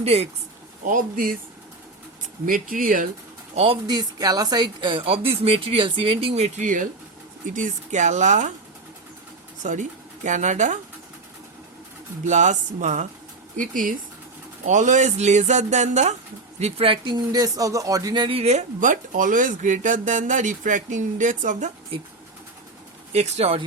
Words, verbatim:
index of this material of this calcite uh, of this material cementing material, it is Cala sorry Canada plasma. It is always lesser than the refracting index of the ordinary ray, but always greater than the refracting index of the extraordinary.